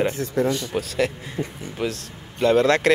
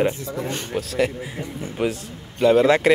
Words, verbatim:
Desesperante. Pues, pues la verdad creo